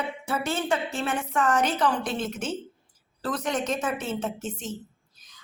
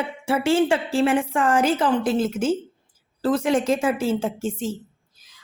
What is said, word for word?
Thirteen तक की मैंने सारी काउंटिंग लिख दी, टू से लेके थर्टीन तक की सी।